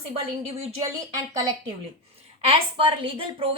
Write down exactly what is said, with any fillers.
individually and collectively as per legal provisions